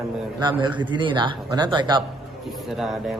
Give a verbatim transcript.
เมืองลาบเนื้อคือที่นี่นะวันนั้นต่อยกับกิษดาแดง